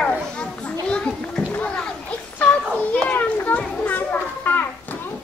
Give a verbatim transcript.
Ik zal hier aan